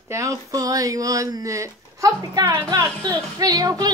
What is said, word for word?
That was funny, wasn't it? Hope you guys liked this video. Please